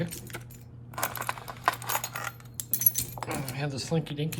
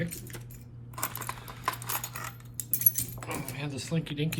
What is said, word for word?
I have the Slinky Dinky